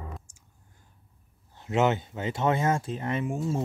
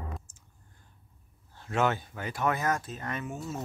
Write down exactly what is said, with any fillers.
Rồi vậy thôi ha, thì ai muốn mua